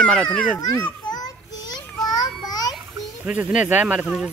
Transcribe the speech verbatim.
मारा थुनी से थुनी से थुनी जाए मारे थुनी